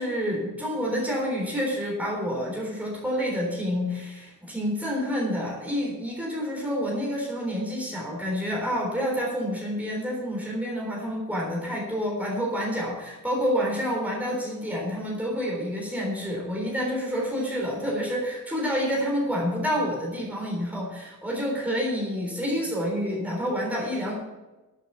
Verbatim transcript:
是中国的教育确实把我就是说拖累的挺挺憎恨的。一一个就是说我那个时候年纪小，感觉啊不要在父母身边，在父母身边的话，他们管的太多，管头管脚，包括晚上玩到几点，他们都会有一个限制。我一旦就是说出去了，特别是出到一个他们管不到我的地方以后，我就可以随心所欲，哪怕玩到一两